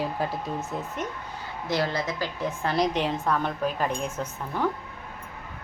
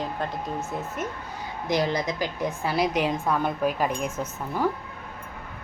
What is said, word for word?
దేవుని కట్ట తూసేసి దేవుళ్ళ అయితే పెట్టేస్తాను. దేవుని సామాన్లు పోయి కడిగేసి వస్తాను.